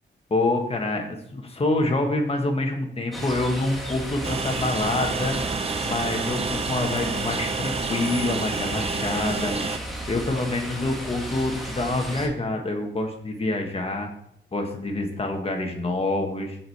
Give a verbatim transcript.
Pô, cara, sou jovem, mas ao mesmo tempo eu não curto tanta balada, mas eu curto uma vibe mais tranquila, mais relaxada. Eu, pelo menos, eu curto dar uma viajada. Eu gosto de viajar, gosto de visitar lugares novos.